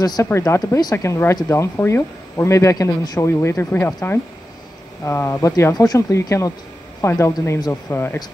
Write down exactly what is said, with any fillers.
a separate database. I can write it down for you, or maybe I can even show you later if we have time. Uh, but yeah, unfortunately, you cannot find out the names of uh, experts.